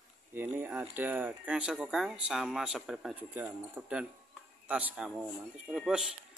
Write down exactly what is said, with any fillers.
Ini ada cancel kokang sama spray ban juga, mantap, dan tas kamu, mantap sekali bos.